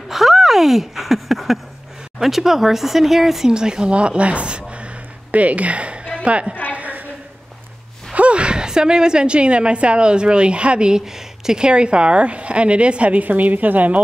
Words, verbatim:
Hi! Once you put horses in here, it seems like a lot less big. But whew, somebody was mentioning that my saddle is really heavy to carry far, and it is heavy for me because I'm old.